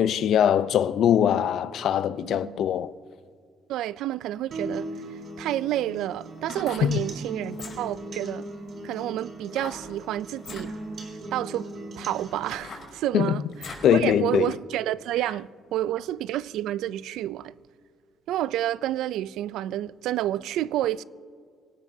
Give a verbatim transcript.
就需要走路啊，爬的比较多。对，他们可能会觉得太累了，但是我们年轻人的话，我觉得可能我们比较喜欢自己到处跑吧，是吗？对对对，我也我我是觉得这样，我我是比较喜欢自己去玩，因为我觉得跟着旅行团的真的，我去过一次。